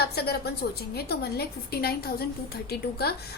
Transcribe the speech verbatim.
हिसाब से अगर अपन सोचेंगे तो one lakh fifty nine thousand to thirty two का